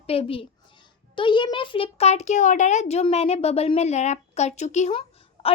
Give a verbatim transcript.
पे भी। तो ये मेरे फ्लिपकार्ट के ऑर्डर है जो मैंने बबल में रैप कर चुकी हूँ। और